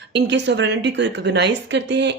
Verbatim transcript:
इनके सॉवरेनिटी को रिकॉग्नाइज करते हैं,